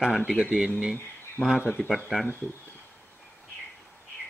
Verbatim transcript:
සතිපට්ඨාන ටික තියෙන්නේ මහා සතිපට්ඨාන සූත්‍රය.